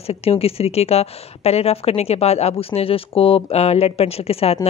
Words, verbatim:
सकती हूँ किस तरीके का पहले रफ़ करने के बाद अब उसने जो इसको लेड पेंसिल के साथ ना